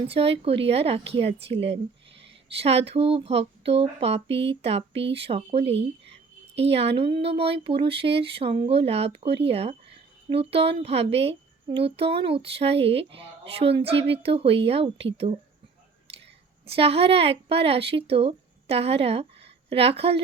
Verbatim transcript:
সঞ্চয় করিয়া রাখিয়াছিলেন। সাধু ভক্ত পাপী তাপী সকলেই এই আনন্দময় পুরুষের সঙ্গ লাভ করিয়া নূতনভাবে নূতন উৎসাহে সঞ্জীবিত হইয়া উঠিত। যাহারা একবার আসিত তাহারা রাখাল